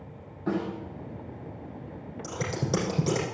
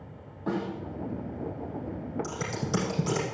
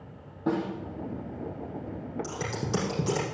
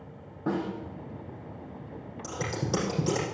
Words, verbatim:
(no speech)